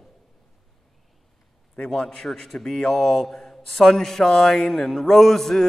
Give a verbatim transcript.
They want church to be all sunshine and roses